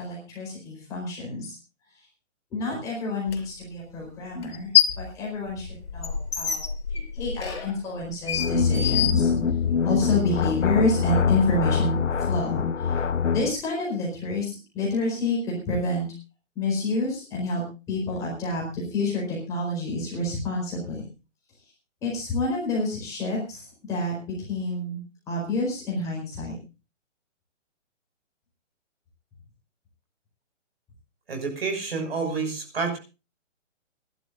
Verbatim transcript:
electricity functions. Not everyone needs to be a programmer, but everyone should know how A I influences decisions, also behaviors and information flow. This kind of literacy, literacy could prevent misuse and help people adapt to future technologies responsibly. It's one of those shifts that became obvious in hindsight. Education always catch,